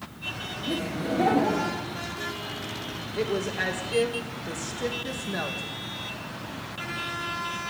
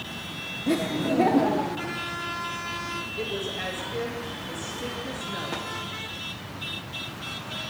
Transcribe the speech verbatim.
It was as if the stiffness melted.